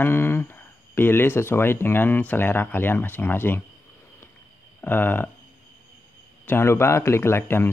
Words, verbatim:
pilih sesuai dengan selera kalian masing-masing. Uh, jangan lupa klik like dan